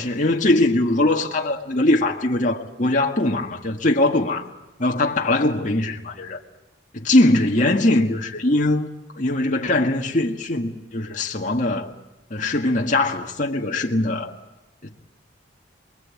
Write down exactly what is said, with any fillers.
因为最近就俄罗斯它的那个立法机构叫国家杜马嘛，叫最高杜马，然后他打了个补丁是什么？就是禁止严禁，就是因因为这个战争殉殉就是死亡的呃士兵的家属分这个士兵的